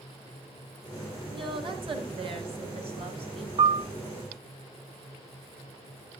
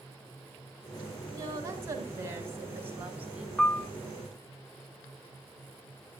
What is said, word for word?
Yeah, that's unfair, so this loves you.